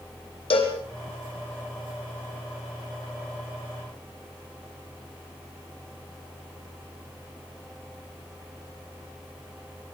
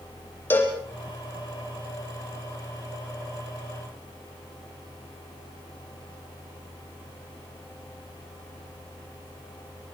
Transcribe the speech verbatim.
(no speech)